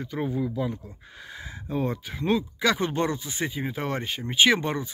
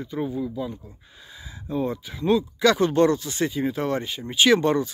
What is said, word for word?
литровую банку. Вот. Ну, как вот бороться с этими товарищами? Чем бороться?